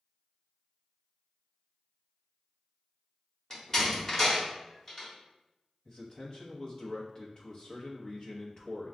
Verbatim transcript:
His attention was directed to a certain region in Tauri.